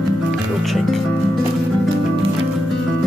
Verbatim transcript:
We'll check.